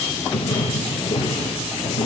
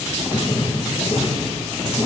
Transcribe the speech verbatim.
(no speech)